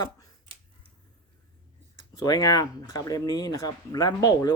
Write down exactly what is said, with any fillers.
สวยงามนะครับเล่มนี้นะครับแลมโบ้หรือ